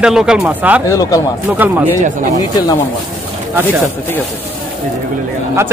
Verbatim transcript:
এটা লোকাল মাছ আর এটা লোকাল মাছ লোকাল মাছ নিচের নাম আমার আচ্ছা আচ্ছা ঠিক আছে এই যে এগুলো লেখা আচ্ছা